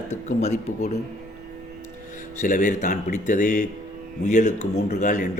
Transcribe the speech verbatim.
எல்லாத்துக்கும் மதிப்பு கொடு. சில பேர் தான் பிடித்ததே முயலுக்கு மூன்று கால் என்று